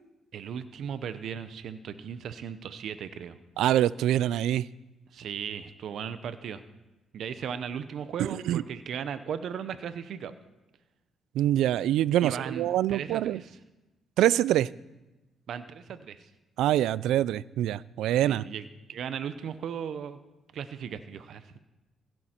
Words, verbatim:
El último perdieron ciento quince a ciento siete, creo. Ah, pero estuvieron ahí. Sí, estuvo bueno el partido. Y ahí se van al último juego, porque el que gana cuatro rondas clasifica. Ya, y yo, yo no y sé van cómo van los tres a tres. tres a tres. Van tres a tres. Ah, ya, tres a tres. Ya, buena. Y el que gana el último juego clasifica, así que ojalá.